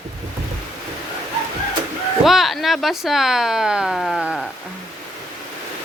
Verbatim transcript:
Wa nabasa.